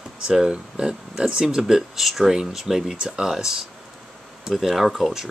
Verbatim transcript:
So that, that seems a bit strange maybe to us within our culture.